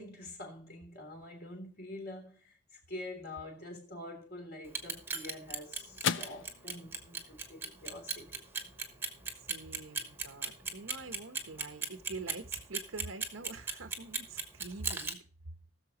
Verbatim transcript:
into something calm. I don't feel uh, scared now, just thoughtful, like the fear has softened into curiosity. Same thought. You know, I won't lie. If the lights flicker right now, I'm screaming.